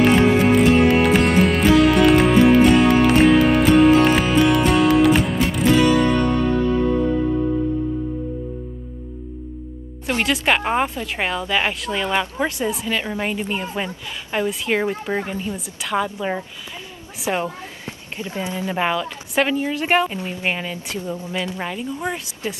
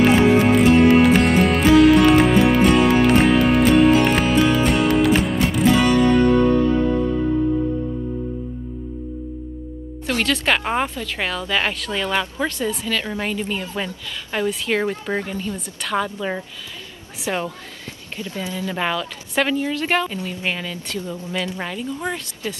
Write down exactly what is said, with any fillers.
So we just got off a trail that actually allowed horses, and it reminded me of when I was here with Bergen. He was a toddler, so it could have been about seven years ago, and we ran into a woman riding a horse. Just